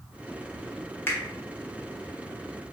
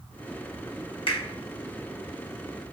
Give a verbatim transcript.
(no speech)